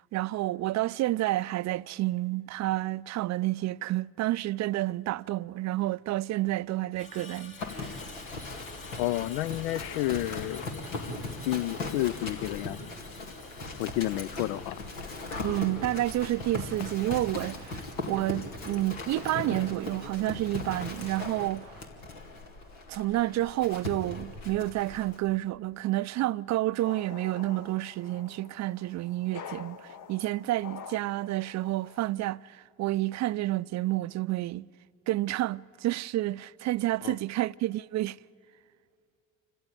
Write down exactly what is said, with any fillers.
然后我到现在还在听他唱的那些歌，当时真的很打动我，然后到现在都还在歌单里。哦，那应该是第四季这个样子，我记得没错的话。嗯，大概就是第四季，因为我我嗯一八年左右，好像是一八年，然后从那之后我就没有再看歌手了，可能上高中也没有那么多时间去看这种音乐节目。以前在家的时候放假，我一看这种节目我就会跟唱，就是在家自己开 K T V。